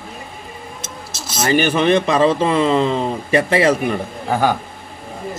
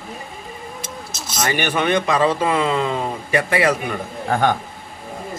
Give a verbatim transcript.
ఆంజనేయ స్వామి పర్వతం తెత్తగా వెళ్తున్నాడు.